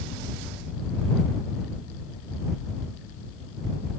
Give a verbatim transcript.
(no speech)